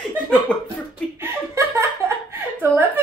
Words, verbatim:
You know what for me? Telepathy.